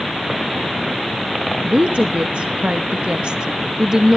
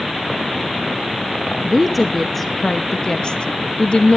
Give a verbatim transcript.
Wait a bit, cried the guest, who did